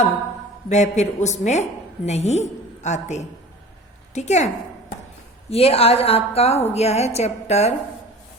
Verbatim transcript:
अब वह फिर उसमें नहीं आते। ठीक है, ये आज आपका हो गया है चैप्टर